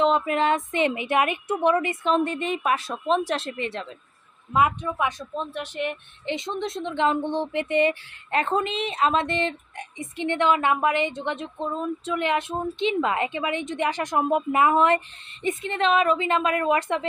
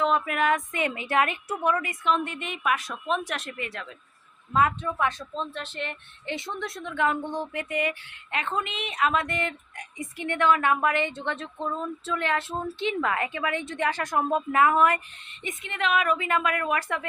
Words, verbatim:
তো আপনারা সেম এটা আরেকটু বড় ডিসকাউন্ট দিয়ে দিই, পাঁচশো পঞ্চাশে পেয়ে যাবেন, মাত্র পাঁচশো পঞ্চাশে। এই সুন্দর সুন্দর গাউনগুলো পেতে এখনই আমাদের স্ক্রিনে দেওয়া নাম্বারে যোগাযোগ করুন, চলে আসুন, কিংবা একেবারেই যদি আসা সম্ভব না হয় স্ক্রিনে দেওয়া রবি নাম্বারের হোয়াটসঅ্যাপে